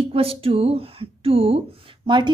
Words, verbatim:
equals to two multiplied